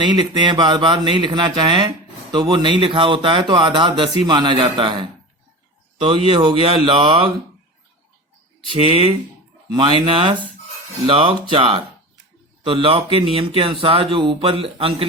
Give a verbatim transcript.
नहीं लिखते हैं, बार बार नहीं लिखना चाहें तो वो नहीं लिखा होता है तो आधा दस ही माना जाता है। तो ये हो गया लॉग छः माइनस लॉग चार। तो लॉग के नियम के अनुसार जो ऊपर अंक